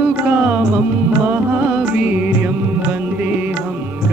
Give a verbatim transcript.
कामं महावीर्यं वन्देऽहम्